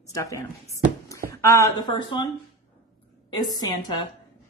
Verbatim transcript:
stuffed animals. Uh, the first one is Santa.